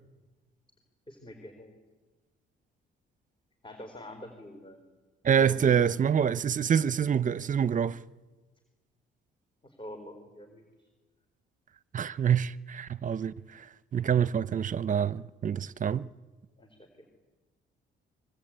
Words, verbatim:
آه، است- اسمه هو سيس- سيس- سيزموج- سيزموجراف. ماشي. عظيم. نكمل في وقتنا ان شاء الله. هندسة، تمام.